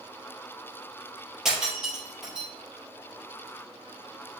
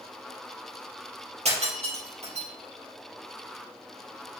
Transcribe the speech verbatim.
(no speech)